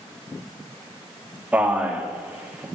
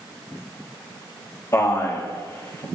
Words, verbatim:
five,